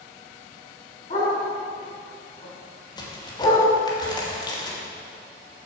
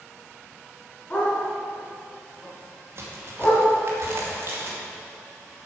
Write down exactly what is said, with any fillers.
(no speech)